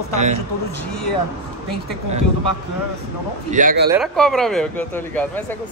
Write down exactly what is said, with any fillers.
postar é. vídeo todo dia, tem que ter conteúdo é. bacana, senão não fica. E a galera cobra, meu, que eu tô ligado, mas é gostoso.